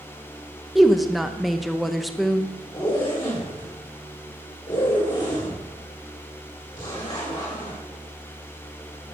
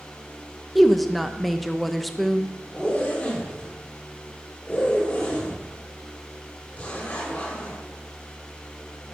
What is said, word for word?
He was not Major Wutherspoon.